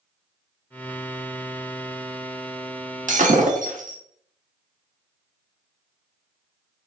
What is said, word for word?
(no speech)